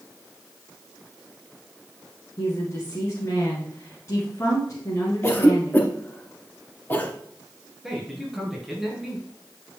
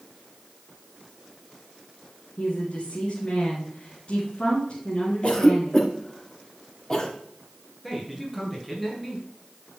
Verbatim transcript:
He is a deceased man, defunct in understanding. Hey, did you come to kidnap me?